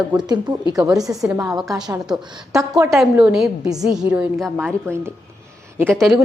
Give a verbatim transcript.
గుర్తింపు ఇక వరుస సినిమా అవకాశాలతో తక్కువ టైంలోనే బిజీ హీరోయిన్గా మారిపోయింది. ఇక తెలుగు